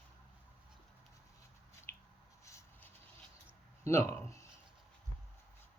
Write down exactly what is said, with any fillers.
No.